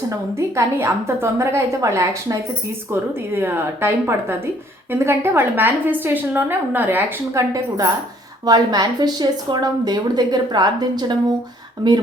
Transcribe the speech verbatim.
ఉంది. కానీ అంత తొందరగా అయితే వాళ్ళు యాక్షన్ అయితే తీసుకోరు, టైం పడుతుంది. ఎందుకంటే వాళ్ళు మేనిఫెస్టేషన్లోనే ఉన్నారు. యాక్షన్ కంటే కూడా వాళ్ళు మేనిఫెస్ట్ చేసుకోవడం, దేవుడి దగ్గర ప్రార్థించడము, మీరు